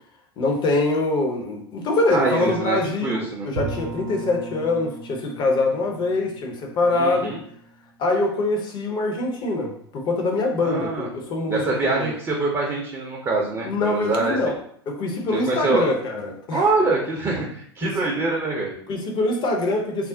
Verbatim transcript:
Não tenho. Então, beleza, eu tava no Raízes, né? Tipo Brasil, isso, né? eu já tinha trinta e sete anos, tinha sido casado uma vez, tinha me separado. Uhum. Aí eu conheci uma argentina, por conta da minha banda. Ah, eu sou músico. Dessa viagem que você foi pra Argentina, no caso, né? Não, eu não, não. Eu conheci pelo Você Instagram, conheceu? Cara. Olha, que, que doideira, né, cara? Conheci pelo Instagram, porque assim,